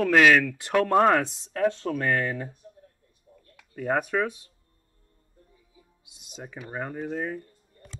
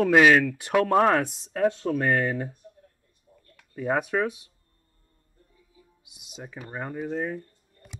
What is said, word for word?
Eshelman, Tomas Eshelman, the Astros. Second rounder there.